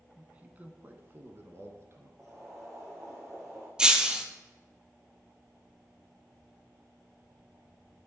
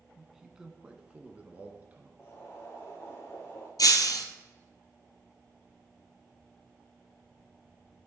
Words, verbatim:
Keep them quite full of it all the time.